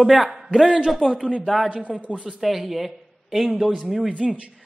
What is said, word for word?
Sobre a grande oportunidade em concursos T R E em dois mil e vinte.